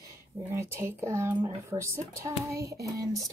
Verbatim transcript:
We're going to take um, our first zip tie and start